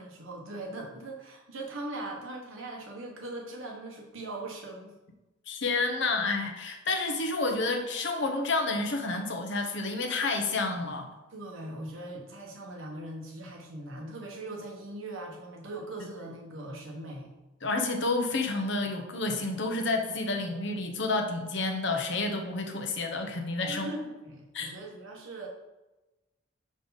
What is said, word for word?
的时候，对，那那我觉得他们俩当时谈恋爱的时候，那个歌的质量真的是飙升。天呐，哎，但是其实我觉得生活中这样的人是很难走下去的，因为太像了。对，我觉得再像的两个人其实还挺难，特别是又在音乐啊这方面都有各自的那个审美。而且都非常的有个性，都是在自己的领域里做到顶尖的，谁也都不会妥协的，肯定在生活。对，我觉得主要是